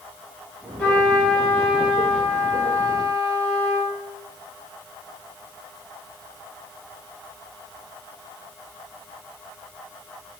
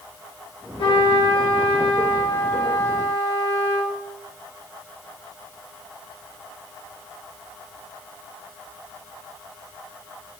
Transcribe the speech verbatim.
(no speech)